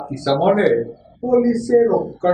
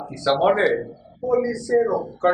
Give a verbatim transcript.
Kisamonet, polisi rokan